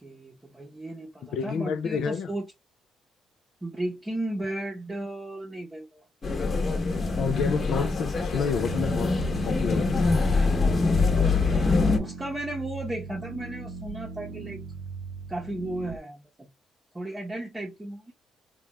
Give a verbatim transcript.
Okay, तो भाई ये नहीं पता था। ब्रेकिंग बैड भी देखा है क्या? सोच ब्रेकिंग बैड नहीं भाई। उसका मैंने वो देखा था, मैंने सुना था कि लाइक काफी वो है, मतलब थोड़ी एडल्ट टाइप की मूवी।